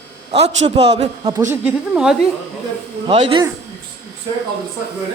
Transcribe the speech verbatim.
At çöpe abi. Ha poşet getirdin mi? Hadi. Haydi. Yükseğe kaldırırsak böyle.